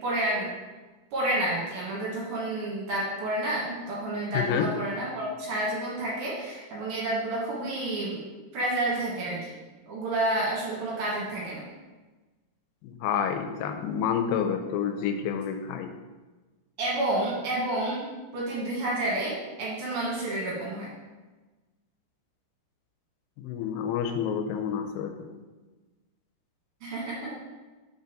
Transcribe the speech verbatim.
পরে আর পড়ে না আরকি। আমাদের যখন দাঁত পড়ে না, তখন ওই হু, দাঁতগুলো হু। পড়ে না। বরং সারা জীবন থাকে এবং এই দাঁতগুলো খুবই ফ্রেজাইল থাকে আরকি। ওগুলা আসলে কোনো কাজের থাকে না। ভাই যাক মানতে হবে তোর জি কে অনেক হাই। এবং এবং প্রতি দুই হাজার এ একজন মানুষের এরকম হয়। হুম, আমারও সম্ভবত এমন আছে হয়তো।